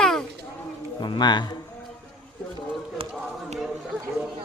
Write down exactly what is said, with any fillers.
Mama.